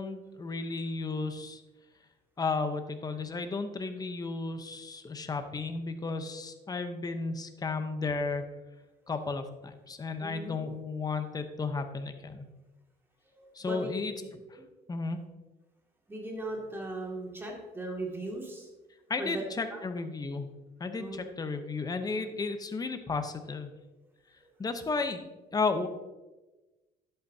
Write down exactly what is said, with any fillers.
don't really use uh what they call this. I don't really use shopping because I've been scammed there couple of times and I don't Mm. want it to happen again. But So did, it's mhm. did you not um, check the reviews I for did that check the shop? review. I did check the Mm. review and it, it's really positive. That's why uh